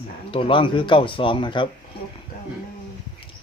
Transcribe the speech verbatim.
ตัวร่องคือเก้าสองนะครับ